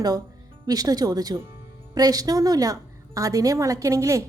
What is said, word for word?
വിഷ്ണു ചോദിച്ചു. പ്രശ്നമൊന്നുമില്ല, അതിനെ വളയ്ക്കണമെങ്കിലേ